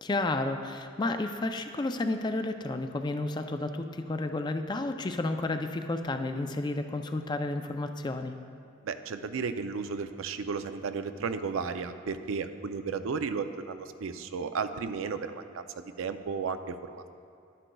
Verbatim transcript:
Chiaro. Ma il fascicolo sanitario elettronico viene usato da tutti con regolarità o ci sono ancora difficoltà nell'inserire e consultare le informazioni? Beh, c'è da dire che l'uso del fascicolo sanitario elettronico varia perché alcuni operatori lo aggiornano spesso, altri meno per mancanza di tempo o anche formazione.